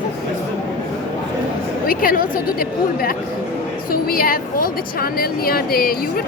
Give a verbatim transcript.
We can also do the pullback. So we have all the channel near the euro